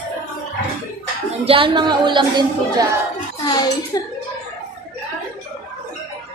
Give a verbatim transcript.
Nandyan mga ulam din po dyan. Hi!